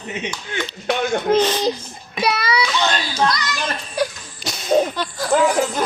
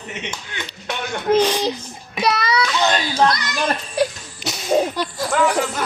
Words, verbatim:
Please stop.